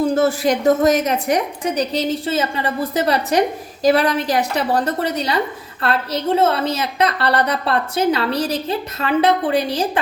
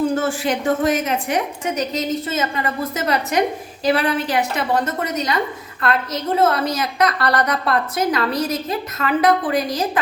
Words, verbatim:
সুন্দর সেদ্ধ হয়ে গেছে, দেখে নিশ্চয়ই আপনারা বুঝতে পারছেন। এবার আমি গ্যাসটা বন্ধ করে দিলাম আর এগুলো আমি একটা আলাদা পাত্রে নামিয়ে রেখে ঠান্ডা করে নিয়ে